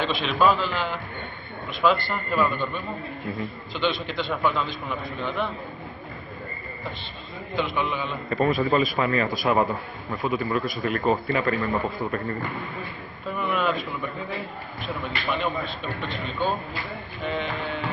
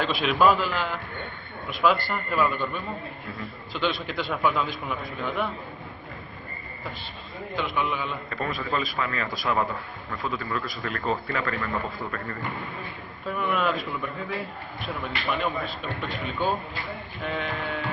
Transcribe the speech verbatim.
είκοσι rebound, αλλά προσπάθησα, έβαλα το κορμί μου. Mm-hmm. Στο τέλος είχα και τέσσερα φάουλ, ήταν δύσκολο να πέσω δυνατά. Εντάξει, τέλος καλό, καλά. Επόμενος αντίπαλος Ισπανία το Σάββατο, με φόντο Τιμουρό και στο τελικό. Τι να περιμένουμε από αυτό το παιχνίδι? Περιμένουμε ένα δύσκολο παιχνίδι. Ξέρουμε την Ισπανία, έχουμε παίξει φιλικό. Ε...